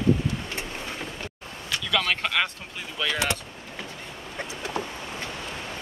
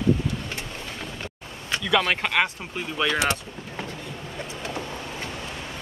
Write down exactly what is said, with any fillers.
You got my ass completely wet, you're an asshole.